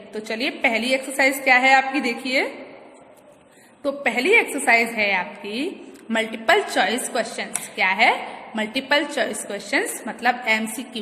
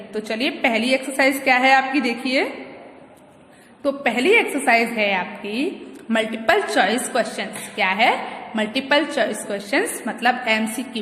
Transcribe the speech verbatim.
तो चलिए पहली एक्सरसाइज क्या है आपकी, देखिए। तो पहली एक्सरसाइज है आपकी मल्टीपल चॉइस क्वेश्चंस। क्या है? मल्टीपल चॉइस क्वेश्चंस, मतलब एमसीक्यू।